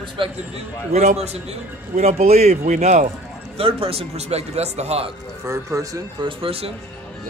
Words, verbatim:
Perspective view. We don't, person view. We don't believe. We know. Third person perspective. That's the hawk. Third person. First person.